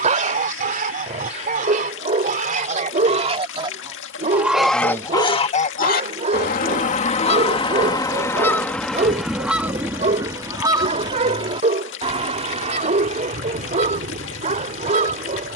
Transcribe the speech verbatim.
(no speech)